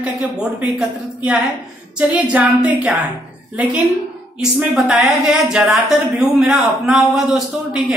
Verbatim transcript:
करके बोर्ड पे एकत्रित किया है। चलिए जानते क्या है, लेकिन इसमें बताया गया ज्यादातर व्यू मेरा अपना होगा दोस्तों, ठीक है।